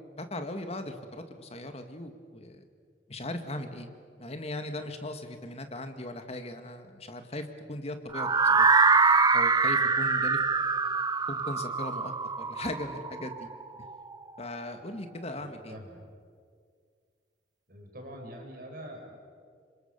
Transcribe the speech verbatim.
باتعب أوي بعد الفترات القصيّرة دي ومش عارف أعمل إيه، مع إن يعني ده مش نقص فيتامينات عندي ولا حاجة، أنا مش عارف خايف تكون ديّة طبيعتي بصراحة، أو خايف يكون جالي food cancer كده مؤقت والّا حاجة من الحاجات دي، فقُل لي كده أعمل إيه؟ فاهمك آه. آآ طبعًا يعني أنا